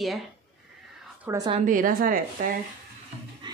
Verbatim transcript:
है, थोड़ा सा अंधेरा सा रहता है।